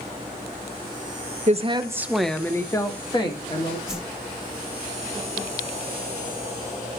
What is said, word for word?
His head swam and he felt faint and